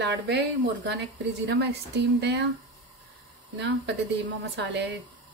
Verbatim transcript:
ताड़वे मुर्गा ने एक बारी जी ना मैं स्टीम दें ना पते दी मैं मसाले